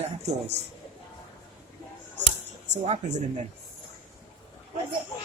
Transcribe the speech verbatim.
afterwards. So what happens in him then?